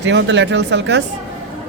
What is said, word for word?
Stream of the lateral sulcus.